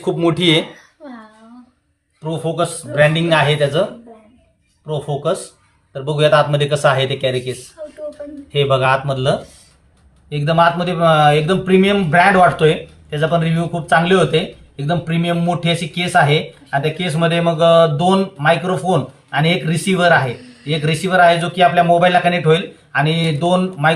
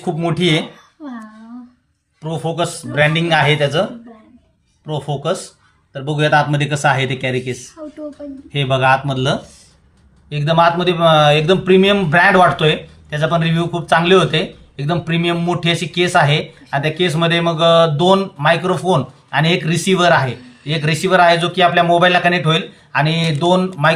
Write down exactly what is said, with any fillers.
खूप मोठी आहे. प्रो फोकस ब्रँडिंग आहे त्याचं, प्रो फोकस. तर बघूयात आतमध्ये कसं आहे ते कॅरी केस. हे बघा आतमधलं एकदम आतमध्ये एकदम प्रीमियम ब्रँड वाटतोय. त्याचा पण रिव्ह्यू खूप चांगले होते. एकदम प्रीमियम मोठी अशी केस आहे आणि त्या केसमध्ये मग दोन मायक्रोफोन आणि एक रिसिव्हर आहे. एक रिसिव्हर आहे जो की आपल्या मोबाईलला कनेक्ट होईल आणि दोन मायक्रो